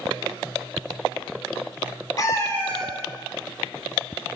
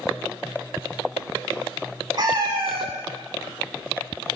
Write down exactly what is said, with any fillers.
(no speech)